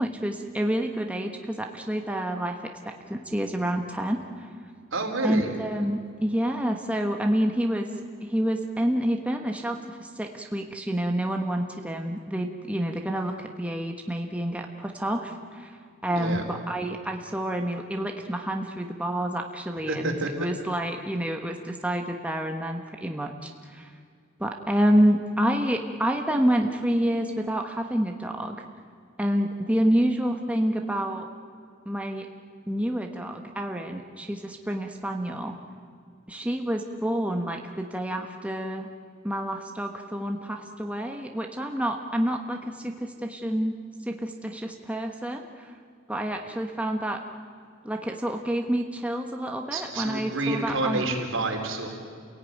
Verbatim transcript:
which was a really good age because actually their life expectancy is around ten. Oh, And really? um yeah, so I mean he was he was in he'd been in the shelter for six weeks, you know, no one wanted him. They you know, they're gonna look at the age maybe and get put off. Um, Yeah. but I I saw him, he, he licked my hand through the bars actually, and it was like, you know, it was decided there and then pretty much. But um I I then went three years without having a dog. And the unusual thing about my newer dog, Erin, she's a Springer Spaniel. She was born like the day after my last dog, Thorn, passed away, which I'm not, I'm not like a superstition, superstitious person, but I actually found that like it sort of gave me chills a little bit when Some I saw that on. reincarnation vibes, sort of.